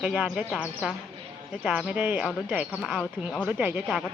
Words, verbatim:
จักรยานยะจ๋าจ้ะยะจ๋าไม่ได้เอารถใหญ่เขามาเอาถึงเอารถใหญ่ยะจ๋าก็